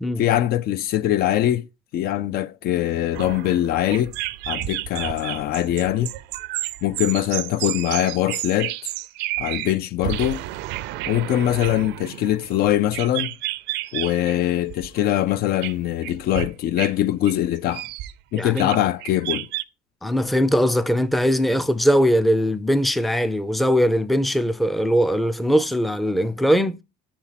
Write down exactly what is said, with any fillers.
في مم. عندك للصدر العالي، في عندك آه، دمبل عالي على الدكة عادي يعني. ممكن مثلا تاخد معاه بار فلات على البنش برضو. وممكن مثلا تشكيلة فلاي مثلا، وتشكيلة مثلا ديكلاين لا تجيب الجزء اللي تحت. ممكن يعني تلعبها على الكيبل. انا فهمت قصدك ان انت عايزني اخد زاويه للبنش العالي وزاويه للبنش اللي في الو- اللي في النص اللي على الانكلاين.